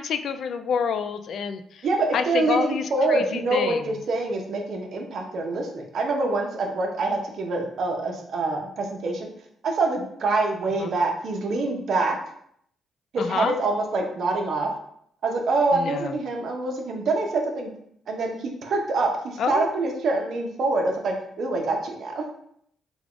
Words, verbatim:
take over the world and Yeah, but if I they're think all leaning these forward, you crazy know what you're things. saying is making an impact, they're listening. I remember once at work, I had to give a a a s a presentation. I saw the guy way Uh-huh. back, he's leaned back, his head Uh-huh. is almost, like, nodding off. I was like, "Oh, I'm losing No. him, I'm losing him." Then I said something, and then he perked up, he sat up Oh. in his chair and leaned forward. I was like, "Ooh, I got you now."